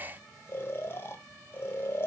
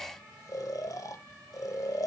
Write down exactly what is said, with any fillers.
(no speech)